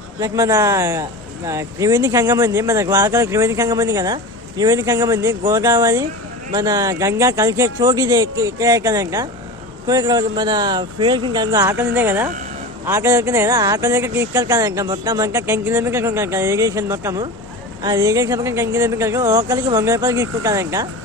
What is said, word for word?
నాకు మన త్రివేణి సంగమం ఉంది, మన ద్వారకాలో త్రివేణి సంగమం ఉంది కదా, త్రివేణి సంగమం ఉంది. గోదావరి మన గంగా కలిసే చోటు ఇది ఇక్కడే కనుక. సో ఇక్కడ మన ఫేస్ గంగా ఆకలి ఉంది కదా, ఆకలి దొరికినాయి కదా, ఆకలి దగ్గర తీసుకెళ్తానంట. మొత్తం అంతా టెన్ కిలోమీటర్స్ ఉంటాయి ఇరిగేషన్ మొత్తము. ఆ ఇరిగేషన్ మొత్తం టెన్ కిలోమీటర్స్ ఒకరికి వంద రూపాయలు తీసుకుంటానంట.